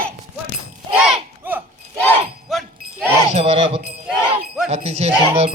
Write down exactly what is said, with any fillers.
वर्षभरात अतिशय सुंदर